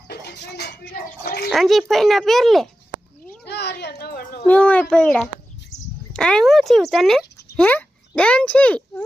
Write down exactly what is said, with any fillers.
આંજી ફઈના પહેર લે મેં હોય પૈડા આ શું થયું તને હે દન છી